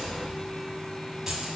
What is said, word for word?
(no speech)